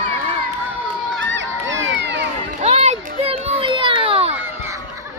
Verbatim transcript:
Ай, це моя!